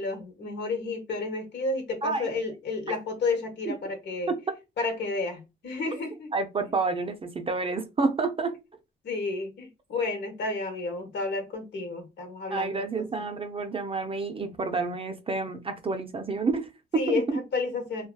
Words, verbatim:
los mejores y peores vestidos y te paso Ay, el, el- la foto de Shakira para que, para que veas. ay, por favor, yo necesito ver eso. Sí, bueno, está bien, amiga, me gusta hablar contigo. Estamos Ay, hablando gracias, entonces. Sandra, por llamarme y, y por darme esta actualización. Sí, esta actualización.